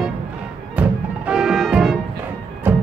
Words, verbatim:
(no speech)